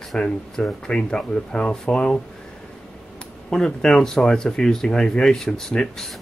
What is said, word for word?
and uh, cleaned up with a power file. One of the downsides of using aviation snips